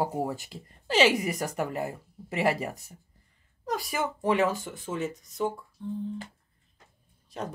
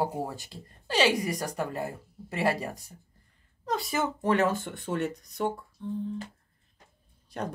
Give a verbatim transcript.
упаковочки. Ну, я их здесь оставляю, пригодятся. Ну все, Оля он солит сок.